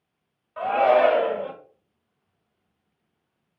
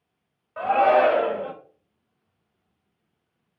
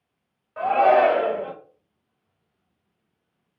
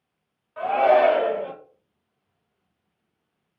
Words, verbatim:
(no speech)